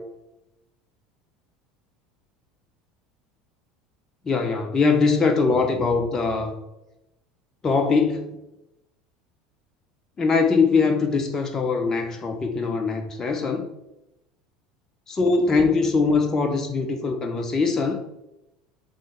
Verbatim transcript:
Yeah, yeah. We have discussed a lot about the topic, and I think we have to discuss our next topic in our next session. So, thank you so much for this beautiful conversation.